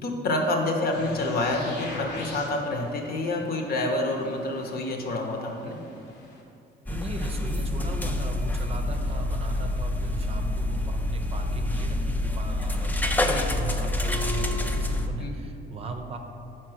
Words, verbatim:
तो ट्रक अब जैसे आपने चलवाया था, तो ट्रक के साथ आप रहते थे या कोई ड्राइवर और मतलब रसोइया छोड़ा हुआ था आपने? नहीं, रसोइया छोड़ा हुआ था, वो चलाता था, बनाता था और फिर शाम को वो अपने पार्किंग के लिए रखी थी, पानी और और साफ-सफाई किसी को नहीं, हुँ। वहाँ वो पा